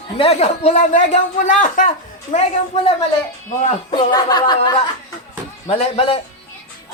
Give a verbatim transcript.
Megang pula, megang pula! Megang pula, mali! Mama, mama, mama, mama. Mali, mali.